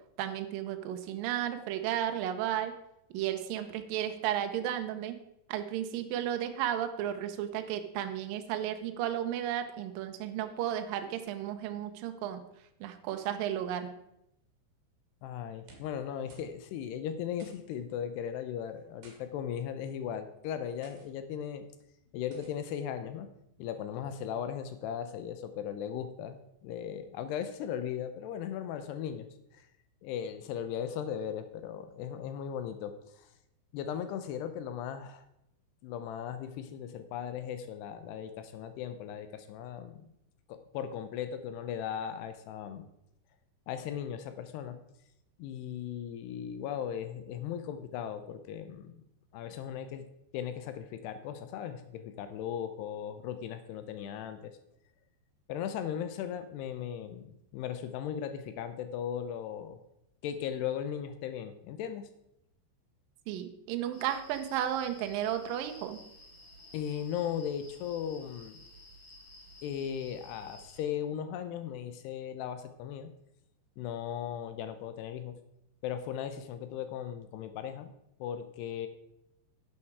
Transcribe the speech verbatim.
También tengo que cocinar, fregar, lavar y él siempre quiere estar ayudándome. Al principio lo dejaba, pero resulta que también es alérgico a la humedad, entonces no puedo dejar que se moje mucho con las cosas del hogar. Ay, bueno, no, es que sí, ellos tienen ese instinto de querer ayudar. Ahorita con mi hija es igual. Claro, ella, ella tiene, ella ahorita tiene seis años, ¿no? Y la ponemos a hacer labores en su casa y eso, pero le gusta. Le- aunque a veces se le olvida, pero bueno, es normal, son niños. Eh, se le olvida esos deberes, pero es, es muy bonito. Yo también considero que lo más, lo más difícil de ser padre es eso, la, la dedicación a tiempo, la dedicación a- co- por completo que uno le da a esa, a ese niño, a esa persona. Y wow, es, es muy complicado porque mm, a veces uno hay que, tiene que sacrificar cosas, ¿sabes? Sacrificar lujos, rutinas que uno tenía antes. Pero no sé, a mí me, suena- me, me, me resulta muy gratificante todo lo que, que luego el niño esté bien, ¿entiendes? Sí, ¿y nunca has pensado en tener otro hijo? Eh, no, de hecho, mm, eh, hace unos años me hice la vasectomía. No, ya no puedo tener hijos. Pero fue una decisión que tuve con, con mi pareja porque